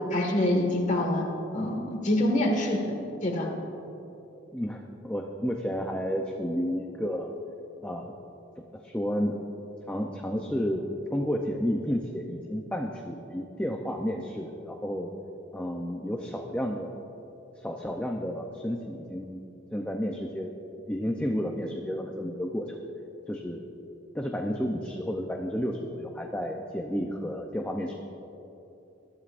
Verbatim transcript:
还是已经到了嗯集中面试的阶段？嗯，我目前还处于一个啊、怎么说呢？尝尝试通过简历，并且已经半处于电话面试，然后嗯，有少量的少少量的申请已经正在面试阶，已经进入了面试阶段的这么一个过程，就是但是百分之五十或者百分之六十左右还在简历和电话面试中。